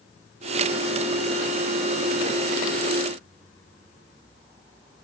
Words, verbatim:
(no speech)